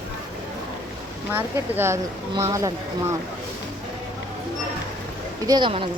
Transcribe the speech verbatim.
Market కాదు, mall అంట mall. ఇదేగా మనకు